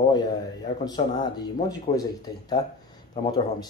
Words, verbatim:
e ar-condicionado e um monte de coisa aí que tem, tá? Pra motorhome.